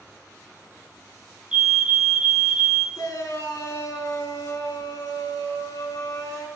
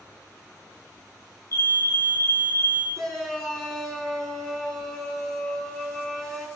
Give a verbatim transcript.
(no speech)